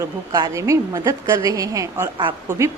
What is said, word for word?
प्रभु कार्य में मदद कर रहे हैं और आपको भी